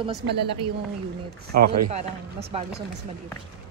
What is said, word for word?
Mas malalaki yung units. Okay. Doon parang mas bago sa mas maliit.